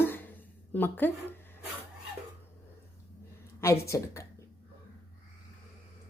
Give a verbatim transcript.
നമുക്ക് അരിച്ചെടുക്കാം.